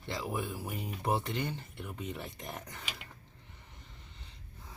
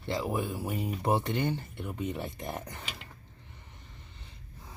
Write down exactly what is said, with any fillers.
That way, when you bolt it in, it'll be like that.